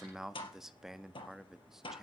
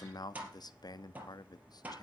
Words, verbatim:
the mouth of this abandoned part of its channel.